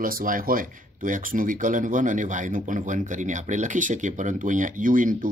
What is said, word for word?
plus y होय तो x નું વિકલન वन અને y નું પણ वन કરીને આપણે લખી શકીએ, પરંતુ અહીંયા u ઇન્ટુ